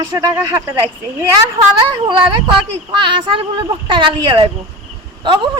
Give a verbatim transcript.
পাঁচশো টাকা হাতে রাখছে হে আর হলে হোলারে ক কি আসার বলে বক্তা গালিয়ে লাগবো তবু